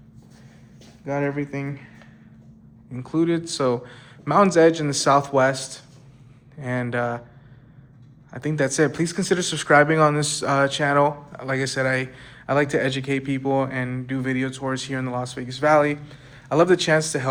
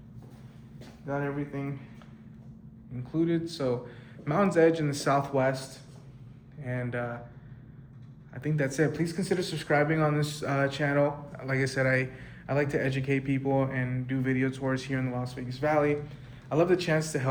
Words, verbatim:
Got everything included. So Mountain's Edge in the Southwest. And uh, I think that's it. Please consider subscribing on this uh, channel. Like I said, I, I like to educate people and do video tours here in the Las Vegas Valley. I love the chance to help